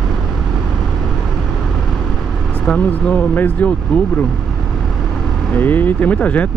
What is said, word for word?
Estamos no mês de outubro e tem muita gente